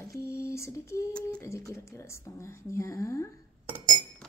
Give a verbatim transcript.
Lagi sedikit aja, kira-kira setengahnya.